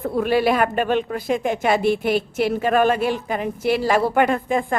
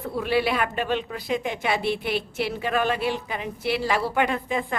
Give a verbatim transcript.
उरलेले half double crochet त्याच्या आधी इथे एक चेन करावं लागेल, कारण चेन लागोपाठ असते.